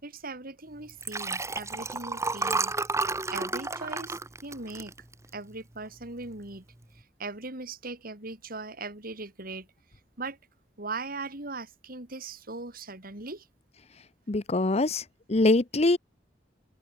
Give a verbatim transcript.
It's everything we see, everything we feel, every choice we make, every person we meet, every mistake, every joy, every regret. But why are you asking this so suddenly? Because lately